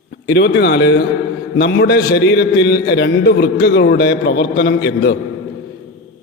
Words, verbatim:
ഇരുപത്തിനാല്. നമ്മുടെ ശരീരത്തിൽ രണ്ട് വൃക്കകളുടെ പ്രവർത്തനം എന്ത്?